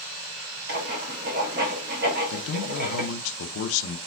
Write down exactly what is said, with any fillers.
I don't know how much the horse and